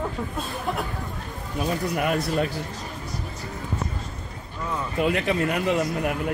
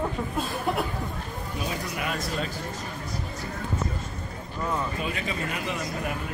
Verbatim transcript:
No aguantes nada, dice el Axel. Todo el día caminando, la, la, la